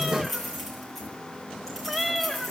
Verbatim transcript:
(no speech)